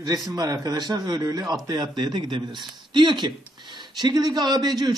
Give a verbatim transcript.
resim var arkadaşlar. Öyle öyle atlaya atlaya da gidebiliriz. Diyor ki şekildeki A B C